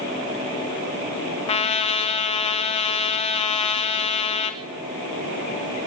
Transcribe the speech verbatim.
(no speech)